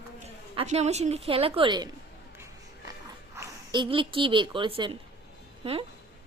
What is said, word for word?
আপনি আমার সঙ্গে খেলা করেন, এগুলি কি বের করেছেন? হুম,